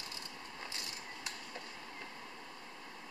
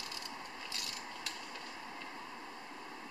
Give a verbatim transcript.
(no speech)